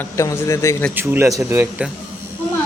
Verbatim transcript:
একটা মসজিদে তো এখানে চুল আছে দু একটা।